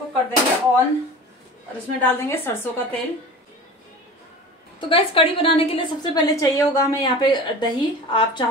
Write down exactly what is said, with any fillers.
तो कर देंगे ऑन और इसमें डाल देंगे सरसों का तेल। तो गाइस कढ़ी बनाने के लिए सबसे पहले चाहिए होगा हमें यहाँ पे दही। आप चाहो